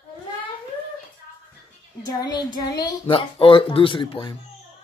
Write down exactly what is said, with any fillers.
Johnny Johnny ना और दूसरी पोएम